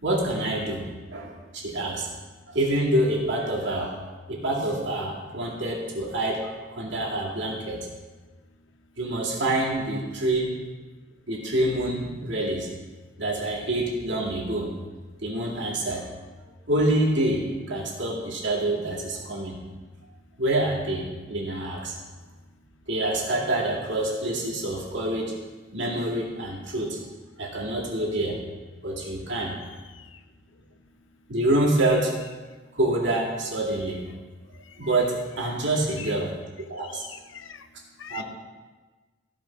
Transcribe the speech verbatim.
What can I do? She asked, even though a part of her a part of her wanted to hide under her blanket. You must find the three the three moon relics that I hid long ago, the moon answered. Only they can stop the shadow that is coming. Where are they? Lena asked. They are scattered across places of courage, memory, and truth. I cannot go there, but you can. The room felt colder suddenly. But I'm just a girl, he asked.